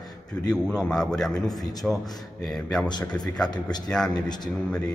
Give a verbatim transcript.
più di uno, ma lavoriamo in ufficio e abbiamo sacrificato in questi anni, visti i numeri